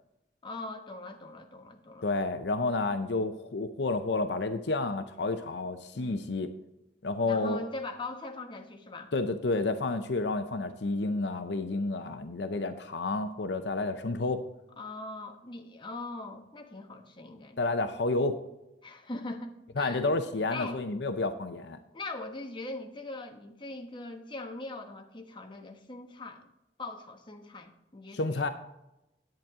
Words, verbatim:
哦，懂了，懂了，懂了，懂对，了。然后呢，你就和和了和了，把这个酱啊炒一炒，吸一吸，然然后再后，把包菜放下去是吧？对对对，再放下去，然后你放点鸡精啊、味精啊，你再给点糖，或者再来点生抽，哦，你哦，那挺好吃应该。再来点蚝油。你看，这都是咸的，所以哎，你没有必要放盐。那我就觉得你这个你这个酱料的话，可以炒那个生菜，爆炒生菜，你觉得怎么样？生菜，